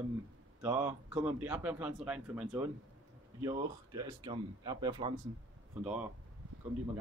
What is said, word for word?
Ähm, da kommen die Erdbeerpflanzen rein für meinen Sohn. Hier auch, der isst gern Erdbeerpflanzen. Von daher kommen die immer